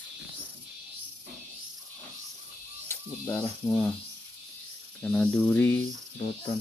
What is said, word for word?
berdarah semua karena duri rotan.